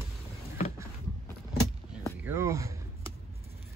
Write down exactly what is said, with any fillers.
There we go.